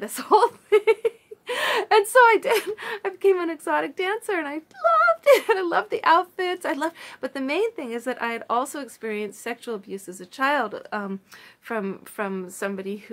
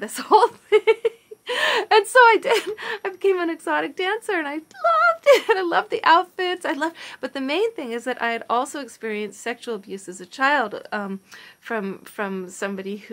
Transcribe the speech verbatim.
this whole thing. And so I did. I became an exotic dancer and I loved it. I loved the outfits. I loved, but the main thing is that I had also experienced sexual abuse as a child um, from, from somebody who